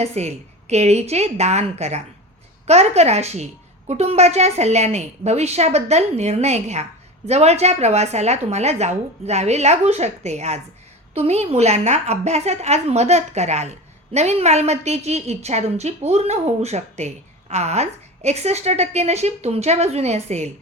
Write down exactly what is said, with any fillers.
असेल केळीचे दान करा. कर्क राशी, कुटुंबाच्या सल्ल्याने भविष्याबद्दल निर्णय घ्या. जवळच्या प्रवासाला तुम्हाला जाऊ जावे लागू शकते. आज तुम्ही मुलांना अभ्यासात आज मदत कराल. नवीन मालमत्तेची इच्छा तुमची पूर्ण होऊ शकते. आज एकसष्ट टक्के नशीब तुमच्या बाजूने असेल.